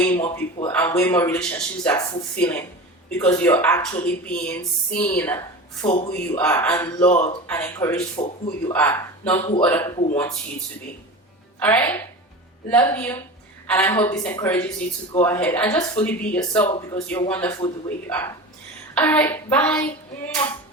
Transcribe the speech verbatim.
way more people and way more relationships that are fulfilling, because you're actually being seen for who you are and loved and encouraged for who you are, not who other people want you to be. Alright? Love you. And I hope this encourages you to go ahead and just fully be yourself, because you're wonderful the way you are. Alright, bye.